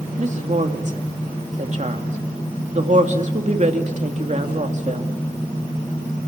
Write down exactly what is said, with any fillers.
Missus Morganson, said Charles, the horses will be ready to take you round Rossville.